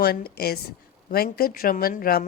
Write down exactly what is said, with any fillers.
One is Venkatraman Raman.